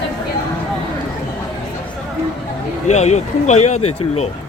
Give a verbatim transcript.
야, 이거 통과해야 돼, 절로.